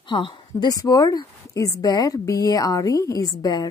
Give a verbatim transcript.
हाँ, this word is bare, B A R E is bare.